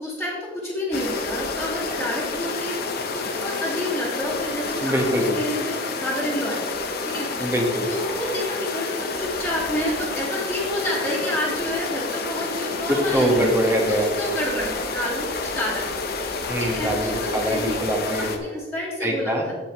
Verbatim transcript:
उस टाइम तो कुछ भी नहीं होता, तब स्टार्ट होते बहुत अजीब लगता है, फिर जैसे शाम बिल्कुल, को मेरे फादर इन लॉ है, ठीक है? बिल्कुल। तो उनको देखो कि घर में सब चुपचाप हैं, तो ऐसा फ़ील हो जाता है कि आज जो है घर का माहौल कुछ कुछ तो गड़बड़ है तो। कुछ तो गड़बड़ है, दाल में कुछ काला है, हुँ, ठीक है? दाल में तो काला है, बिल्कुल आपने अपने हस्बैंड से सही बोला कहा। था।